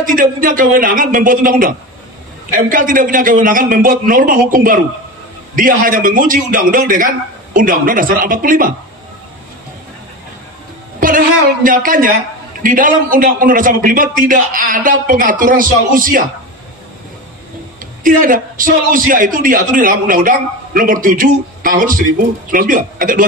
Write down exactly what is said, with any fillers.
tidak punya kewenangan membuat undang-undang. M K tidak punya kewenangan membuat norma hukum baru. Dia hanya menguji undang-undang dengan Undang-Undang Dasar empat puluh lima. Padahal nyatanya di dalam Undang-Undang Dasar empat puluh lima tidak ada pengaturan soal usia. Tidak ada. Soal usia itu diatur di dalam Undang-Undang Nomor tujuh Tahun seribu sembilan ratus sembilan puluh sembilan.